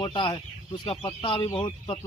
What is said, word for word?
मोटा है, उसका पत्ता भी बहुत पतला